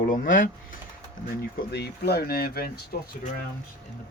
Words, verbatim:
all on there. And then you've got the blown air vents dotted around in the